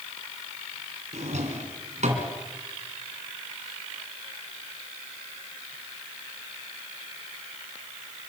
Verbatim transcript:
(no speech)